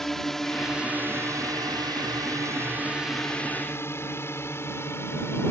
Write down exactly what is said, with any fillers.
(no speech)